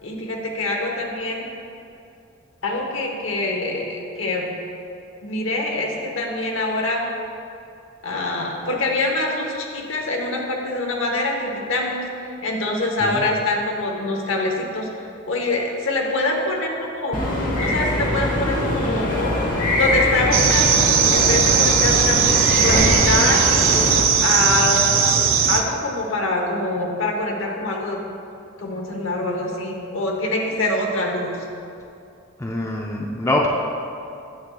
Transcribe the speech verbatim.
Y fíjate que algo también, algo que, que, que miré es que también ahora, uh, porque había unas luces chiquitas en una parte de una madera que quitamos, entonces ahora están como unos cablecitos. Oye, se le pueden poner como, o sea, se le pueden poner como donde está una, en vez de conectar una luz, uh, algo como para, como para conectar como algo, como un celular o algo así, o tiene que ser otra luz. Mm, no.